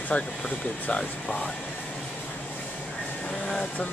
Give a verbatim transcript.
It's like a pretty good sized pot. That's a